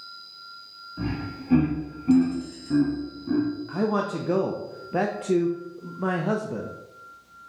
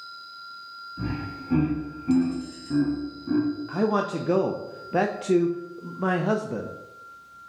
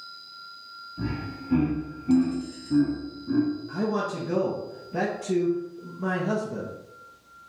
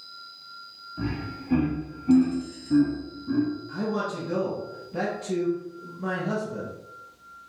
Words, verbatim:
I want to go back to my husband.